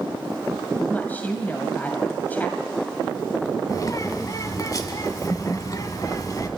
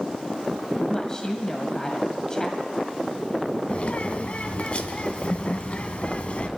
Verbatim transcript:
Much you know about it, chap.